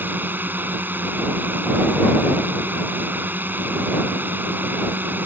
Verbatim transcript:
(no speech)